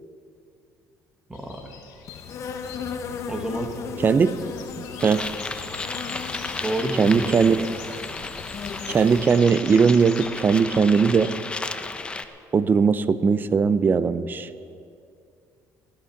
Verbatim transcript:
Vay. O zaman kendi Heh. Doğru. Kendi kendi kendi kendine ironi yapıp kendi kendini de o duruma sokmayı seven bir adammış.